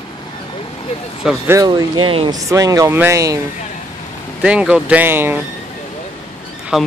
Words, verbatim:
Seville Yang, Swingle, Maine, Dingle Dane.